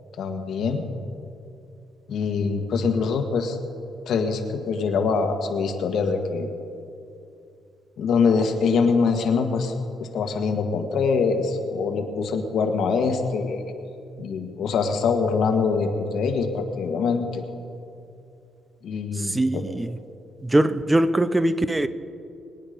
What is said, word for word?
Está muy bien. Y pues incluso pues se dice que pues llegaba a subir historias de que donde des- ella misma decía, no, pues estaba saliendo con tres, o le puso el cuerno a este, y o sea, se estaba burlando de, pues, de ellos prácticamente. Y pues, Sí, yo, yo creo que vi que